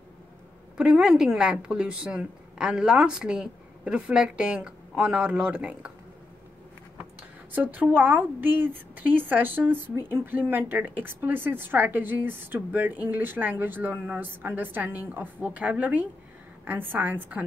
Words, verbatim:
preventing land pollution, and lastly, reflecting on our learning. So throughout these three sessions, we implemented explicit strategies to build English language learners' understanding of vocabulary and science content.